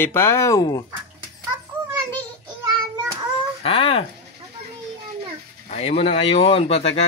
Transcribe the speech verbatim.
Ipaw. Ako mali iyan na oh. Ha? Ako mali iyan na. Ayaw mo na ngayon, patagal.